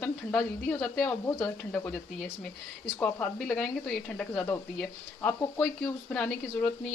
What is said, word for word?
बर्तन ठंडा जल्दी हो जाता है और बहुत ज़्यादा ठंडक हो जाती है इसमें। इसको आप हाथ भी लगाएंगे तो ये ठंडक ज़्यादा होती है। आपको कोई क्यूब्स बनाने की ज़रूरत नहीं,